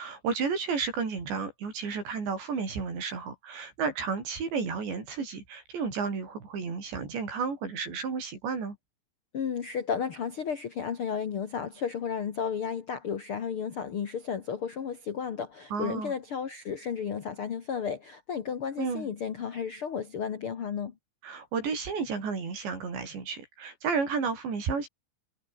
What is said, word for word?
我觉得确实更紧张，尤其是看到负面新闻的时候。那长期被谣言刺激，这种焦虑会不会影响健康或者是生活习惯呢？嗯，是的，那长期被食品安全谣言影响，确实会让人焦虑、压力大，有时还会影响饮食选择或生活习惯的。有人变哦，得挑食，甚至影响家庭氛围。那你更关心心嗯，理健康还是生活习惯的变化呢？我对心理健康的影响更感兴趣。家人看到负面消息。